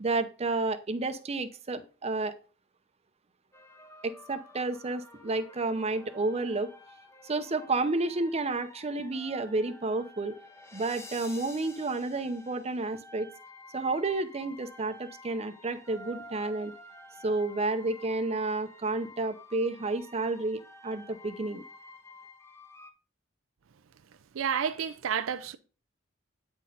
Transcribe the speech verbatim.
that uh, industry ex- uh, acceptors us like uh, might overlook. So so combination can actually be uh, very powerful. But uh, moving to another important aspects, so how do you think the startups can attract the good talent, so where they can uh, can't uh, pay high salary at the beginning? Yeah, I think startups